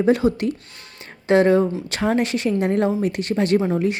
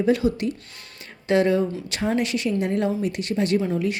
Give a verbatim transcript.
होती. तर छान अशी शेंगदाणे लावून मेथीची भाजी बनवली.